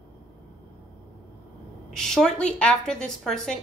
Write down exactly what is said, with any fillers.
Shortly after this person